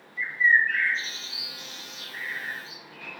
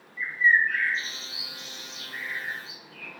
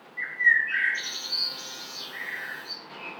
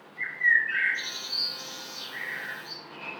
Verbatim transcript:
(no speech)